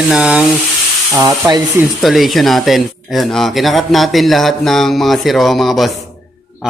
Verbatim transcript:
ng uh, tiles installation natin. Ayun, uh, kinakat natin lahat ng mga zero mga boss.